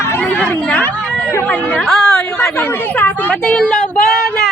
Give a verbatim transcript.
May harina? Yung kanina? Oo, oh, yung kanina. Pati yung lobo na